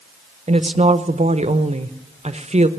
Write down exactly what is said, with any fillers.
And it's not of the body only. I feel